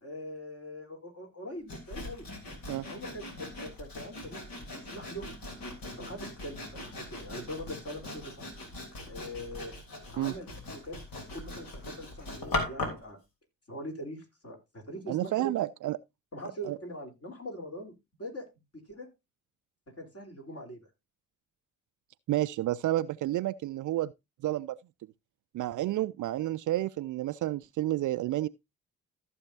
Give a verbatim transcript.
آآ ق ق قريب جدًا أوي، آه. هو كان ك ك كمصري بيسمح له بقدر الكلمة يعني هو بيشتغل أصول صح آآ إمم. عمل وكان كل مثلًا يعني فهو ليه تاريخ ف فتاريخ أنا يسمح له فاهمك أنا فما حدش يقدر أ يتكلم عليه، إنما محمد رمضان بدأ بكده فكان سهل الهجوم عليه بقى. ماشي، بس أنا باكلمك إن هو اتظلم بقى في الحتة دي، مع إنه مع إن أنا شايف إن مثلًا فيلم زي الألماني